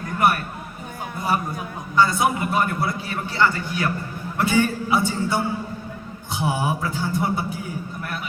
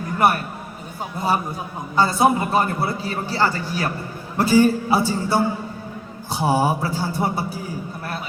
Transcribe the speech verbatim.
นิดหน่อยนะครับอาจจะซ่อมอุปกรณ์อยู่เพราะเมื่อกี้เมื่อกี้อาจจะเหยียบเมื่อกี้เอาจริงต้องขอประทานโทษปักกี้ทำไมฮะ